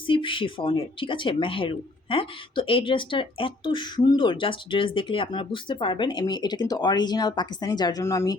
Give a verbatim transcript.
Sheep শিফনের, ঠিক আছে, মেহেরু। হ্যাঁ, তো এই ড্রেসটার এত সুন্দর, জাস্ট ড্রেস দেখলে আপনারা বুঝতে পারবেন। আমি এটা কিন্তু অরিজিনাল পাকিস্তানি, যার জন্য আমি